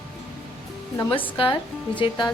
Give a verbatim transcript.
नमस्कार, विजेता